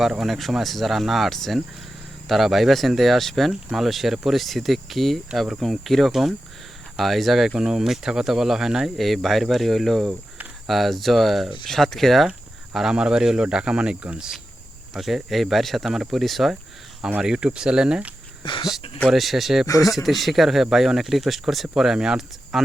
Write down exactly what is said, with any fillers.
আর অনেক সময় আছে যারা না আসছেন তারা ভাইবা চিন্তে আসবেন মালয়েশিয়ার পরিস্থিতি কী এরকম কীরকম। এই জায়গায় কোনো মিথ্যা কথা বলা হয় নাই। এই ভাইয়ের বাড়ি হইল সাতক্ষীরা আর আমার বাড়ি হলো ঢাকা মানিকগঞ্জ। ওকে, এই ভাইয়ের সাথে আমার পরিচয় আমার ইউটিউব চ্যানেলে। পরে শেষে পরিস্থিতির শিকার হয়ে ভাই অনেক রিকোয়েস্ট করছে, পরে আমি